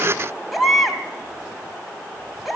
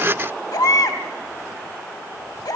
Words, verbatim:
(no speech)